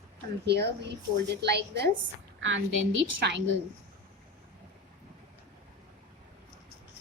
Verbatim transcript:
From here we fold it like this, and then the triangle.